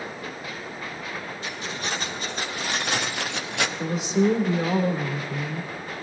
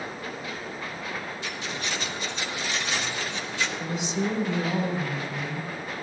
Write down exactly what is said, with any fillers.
We'll soon be all alone again.